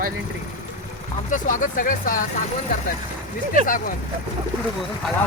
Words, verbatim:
Royal entry. आमचं स्वागत सगळे सागवण करतात. निस्ते सागवण.